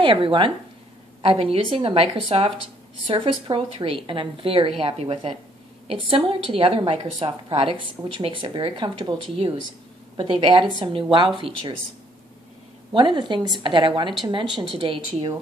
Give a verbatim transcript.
Hi everyone, I've been using the Microsoft Surface Pro three and I'm very happy with it. It's similar to the other Microsoft products, which makes it very comfortable to use, but they've added some new wow features. One of the things that I wanted to mention today to you